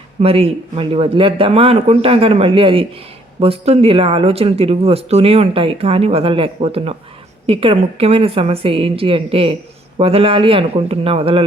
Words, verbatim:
మరి మళ్ళీ వదిలేద్దామా అనుకుంటాం, కానీ మళ్ళీ అది వస్తుంది. ఇలా ఆలోచనలు తిరిగి వస్తూనే ఉంటాయి, కానీ వదలలేకపోతున్నాం. ఇక్కడ ముఖ్యమైన సమస్య ఏంటి అంటే వదలాలి అనుకుంటున్నా వదల